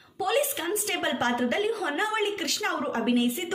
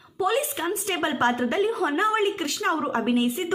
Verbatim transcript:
police constable ಪಾತ್ರದಲ್ಲಿ ಹೊನ್ನಾವಳಿ ಕೃಷ್ಣ ಅವರು ಅಭಿನಯಿಸಿದ್ದು